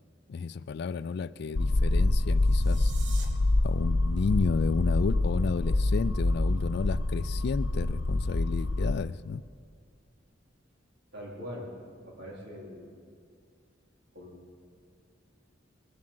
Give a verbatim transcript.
es esa palabra, ¿no?, la que diferencian quizás a un niño de un adulto, o un adolescente de un adulto, ¿no?, las crecientes responsabilidades, ¿no? Tal cual, aparecen con